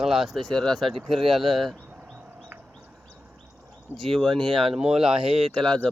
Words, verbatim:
चांगला असतं शरीरासाठी फिरायला. जीवन हे अनमोल आहे, त्याला जप